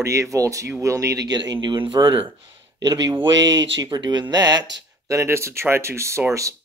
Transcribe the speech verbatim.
forty-eight volts, you will need to get a new inverter. It'll be way cheaper doing that than it is to try to source